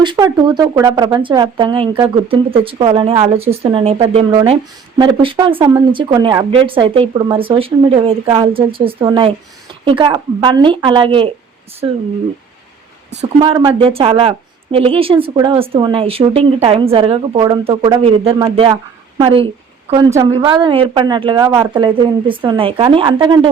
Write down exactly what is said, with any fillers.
పుష్ప టూతో కూడా ప్రపంచవ్యాప్తంగా ఇంకా గుర్తింపు తెచ్చుకోవాలని ఆలోచిస్తున్న నేపథ్యంలోనే మరి పుష్పకు సంబంధించి కొన్ని అప్డేట్స్ అయితే ఇప్పుడు మరి సోషల్ మీడియా వేదిక హల్చల్ చేస్తున్నాయి. ఇక బన్నీ అలాగే సుకుమార్ మధ్య చాలా ఎలిగేషన్స్ కూడా వస్తూ ఉన్నాయి. షూటింగ్ టైం జరగకపోవడంతో కూడా వీరిద్దరి మధ్య మరి కొంచెం వివాదం ఏర్పడినట్లుగా వార్తలు అయితే వినిపిస్తున్నాయి. కానీ అంతకంటే